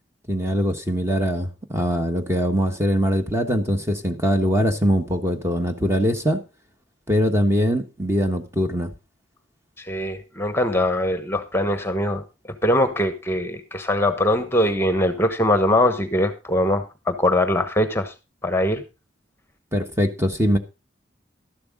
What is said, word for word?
Tiene algo similar a, a lo que vamos a hacer en Mar del Plata, entonces en cada lugar hacemos un poco de todo, naturaleza, pero también vida nocturna. Sí, me encantan eh, los planes, amigos. Esperemos que, que, que salga pronto y en el próximo llamado, si querés, podemos acordar las fechas para ir. Perfecto, sí, me